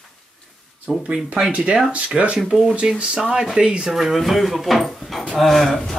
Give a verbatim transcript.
It's all been painted out, skirting boards inside. These are a removable uh,